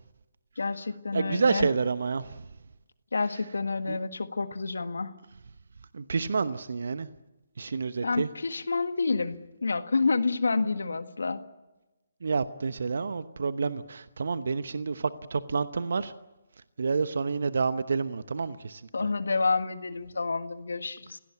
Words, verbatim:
Gerçekten Ya güzel öyle. şeyler ama ya. Gerçekten öyle, evet, çok korkutucu ama. Pişman mısın yani? İşin özeti. Ben pişman değilim. Yok, pişman değilim asla. Yaptığın şeyler ama problem yok. Tamam, benim şimdi ufak bir toplantım var. İleride sonra yine devam edelim buna, tamam mı, kesinlikle? Sonra devam edelim, tamamdır, görüşürüz.